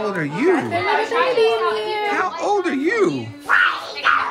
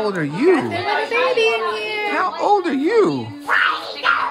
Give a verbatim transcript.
How old are you? How old are you?